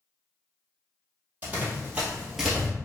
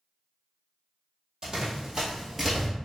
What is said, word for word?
(no speech)